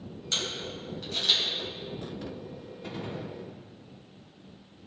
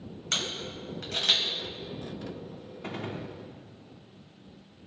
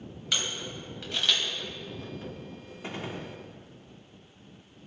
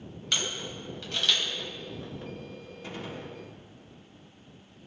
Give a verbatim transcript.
(no speech)